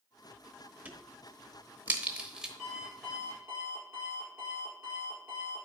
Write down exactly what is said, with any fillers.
(no speech)